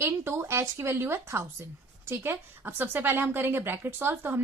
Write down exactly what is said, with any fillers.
Into H की value है thousand. ठीक है, अब सबसे पहले हम करेंगे ब्रैकेट सॉल्व। तो हमने